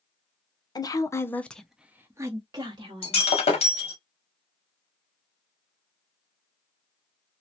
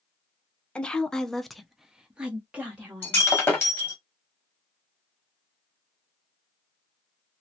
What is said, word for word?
And how I loved him. My God, how I loved him.